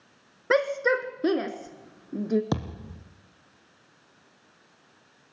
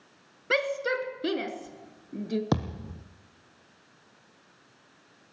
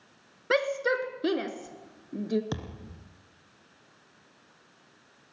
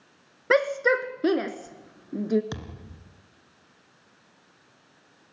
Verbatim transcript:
Mister Penis. Do